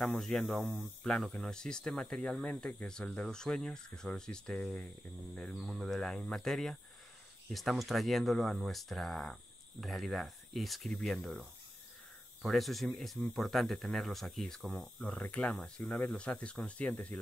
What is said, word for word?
estamos yendo a un plano que no existe materialmente, que es el de los sueños, que solo existe en el mundo de la inmateria, y estamos trayéndolo a nuestra realidad y escribiéndolo. Por eso es, es importante tenerlos aquí, es como los reclamas, y una vez los haces conscientes y